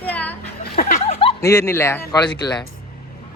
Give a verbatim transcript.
നീ വരുന്നില്ലേ കോളേജിലേക്കല്ലേ?